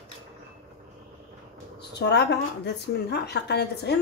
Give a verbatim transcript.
ستو رابعه درت منها بحق انا درت غير